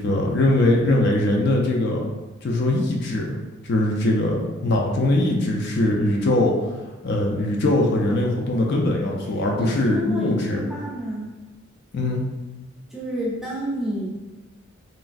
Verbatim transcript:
个认为认为人的这个就是说意志，就是这个脑中的意志是宇宙呃宇宙和人类活动的根本要素，而不是物质。嗯，就是当你